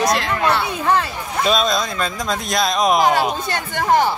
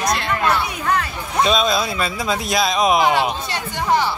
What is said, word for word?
好厉害！对啊，为何你们那么厉害哦？无限之后。